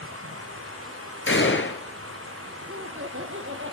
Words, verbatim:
(no speech)